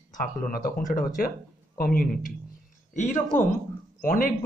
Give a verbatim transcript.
থাকলো না, তখন সেটা হচ্ছে কমিউনিটি। এইরকম অনেক